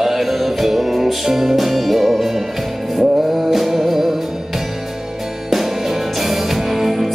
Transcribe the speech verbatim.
Aradığım sana var.